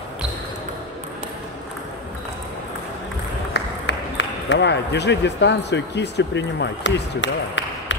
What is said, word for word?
Давай, держи дистанцию, кистью принимай, кистью, давай.